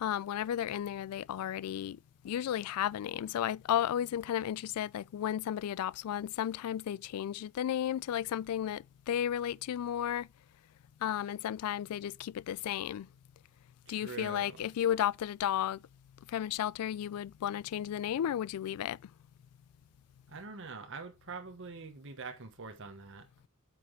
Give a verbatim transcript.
um, whenever they're in there, they already usually have a name. So I always am kind of interested, like when somebody adopts one, sometimes they change the name to like something that they relate to more, um, and sometimes they just keep it the same. Do you True. feel like if you adopted a dog from a shelter, you would want to change the name, or would you leave it? I don't know. I would probably be back and forth on that.